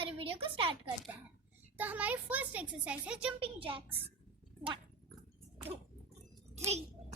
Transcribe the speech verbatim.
हमारे वीडियो को स्टार्ट करते हैं। तो हमारी फर्स्ट एक्सरसाइज है jumping jacks. One two three